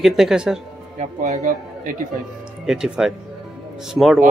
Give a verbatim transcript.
कितने का सर? आपको आएगा eighty five. Eighty five smart